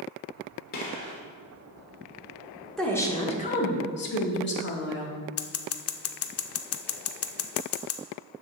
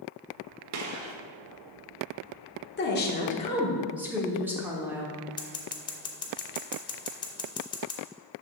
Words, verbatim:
"They shan't come," screamed Miss Carlyle.